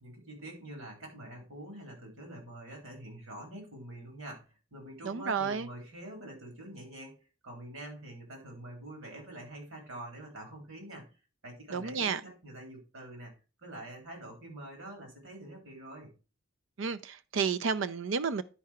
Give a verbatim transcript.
Những cái chi tiết như là cách mời ăn uống hay là từ chối lời mời á, thể hiện rõ nét vùng miền luôn nha. Người miền Trung Đúng á, thì rồi. mời khéo với lại từ chối nhẹ nhàng, còn miền Nam thì người ta thường mời vui vẻ với lại hay pha trò để mà tạo không khí nha. Bạn chỉ cần Đúng để ý nha. cách người ta dùng từ nè, với lại thái độ khi mời đó là sẽ thấy sự khác biệt rồi. Ừm, thì theo mình nếu mà mình